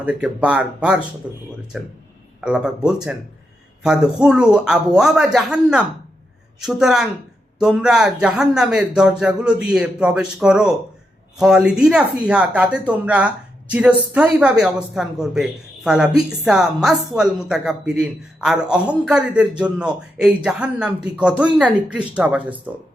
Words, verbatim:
আমাদেরকে বারবার সতর্ক করেছেন। আল্লাহ পাক বলছেন ফাদখুলু আবওয়াবা জাহান্নাম, সুতরাং তোমরা জাহান্নামের দরজাগুলো দিয়ে প্রবেশ করো, খালিদিনা ফিহা, তাতে তোমরা চিরস্থায়ীভাবে অবস্থান করবে, ফালা বিসা মাসওয়াল মুতাকাব্বিরিন, আর অহংকারীদের জন্য এই জাহান্নামটি কতই না নিকৃষ্ট আবাসস্থল।